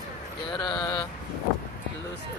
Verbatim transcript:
यार